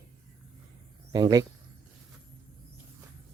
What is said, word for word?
แปลงเล็ก